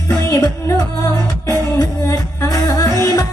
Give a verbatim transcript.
ด้วยบึงน้องแห่งเหือดหาย